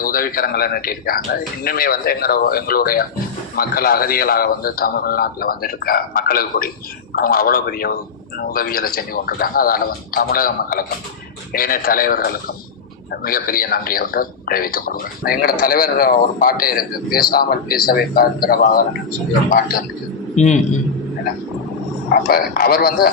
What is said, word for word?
உதவிக்கரங்களை நீட்டியிருக்காங்க. இன்னுமே வந்து எங்களோட எங்களுடைய மக்கள் அகதிகளாக வந்து தமிழ்நாட்டில் வந்து இருக்க மக்களுக்கு கூடி அவங்க அவ்வளோ பெரிய உதவிகளை செஞ்சு கொண்டிருக்காங்க. அதனால் வந்து தமிழக மக்களுக்கும் ஏனைய தலைவர்களுக்கும் மிகப்பெரிய நன்றியை வந்து தெரிவித்துக் கொள்கிறேன். எங்களோட தலைவர் ஒரு பாட்டே இருக்கு, பேசாமல் பேசவே பார்க்கிற வாகனம் சொல்லி ஒரு பாட்டு இருக்கு. அப்ப அவர் வந்து